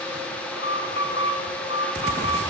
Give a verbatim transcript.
(no speech)